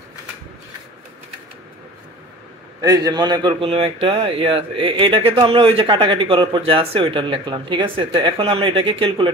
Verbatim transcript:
এই যে মনে কর কোনো একটা ইয়া, এটাকে তো আমরা ওই যে কাটাকাটি করার পর যা আছে ওইটা লিখলাম, ঠিক আছে। তো এখন আমরা এটাকে ক্যালকুলেট